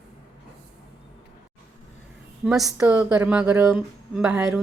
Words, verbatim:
मस्त गरमागरम बाहेरून